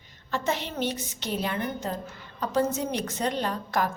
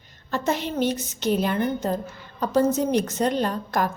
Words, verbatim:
आता हे मिक्स केल्यानंतर आपण जे मिक्सरला काक